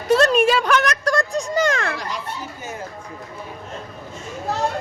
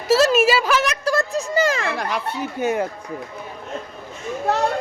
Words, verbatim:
তুই তো নিজের ভালো রাখতে পারছিস না, হাত স্লিপ খেয়ে যাচ্ছে।